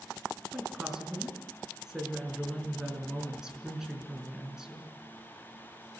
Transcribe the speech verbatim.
"Quite possibly," said Vangelis in that a moment, flinching from the answer.